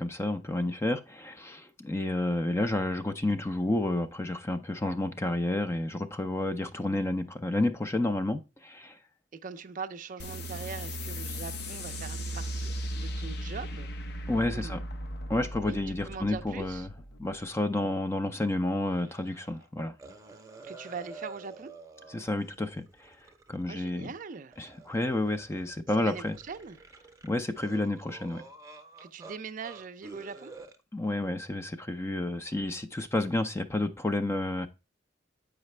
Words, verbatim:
comme ça, on peut rien y faire et heu et là je je continue toujours, heu, après j'ai refait un peu changement de carrière et je reprévois d'y retourner l'année pr l'année prochaine normalement. Et quand tu me parles de changement de carrière, est-ce que le Japon va faire partie de ton job Ouais, c'est ça. ou Ouais, je prévois et d'y tu d'y peux m'en retourner dire pour, heu, plus? bah, ce sera dans dans l'enseignement, heu, traduction, voilà. Que tu vas aller faire au Japon? C'est ça, oui, tout à fait. Comme Oh j'ai génial! ouais, ouais, ouais, c'est c'est pas C'est mal l'année après. prochaine? Ouais, c'est prévu l'année prochaine, ouais. Que tu déménages, vivre au Japon? Ouais, ouais, c'est c'est prévu, heu, si si tout se passe bien, s'il y a pas d'autres problèmes, heu